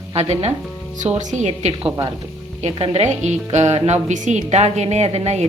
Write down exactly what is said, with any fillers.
ಅದನ್ನು ಸೋರಿಸಿ ಎತ್ತಿಟ್ಕೋಬಾರ್ದು. ಯಾಕಂದರೆ ಈ ನಾವು ಬಿಸಿ ಇದ್ದಾಗೇ ಅದನ್ನು